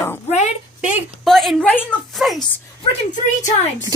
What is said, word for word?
red big button right in the face, freaking three times.